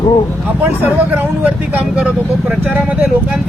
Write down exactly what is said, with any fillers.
आपण सर्व ग्राउंडवरती काम करत होतो. प्रचारामध्ये लोकांचा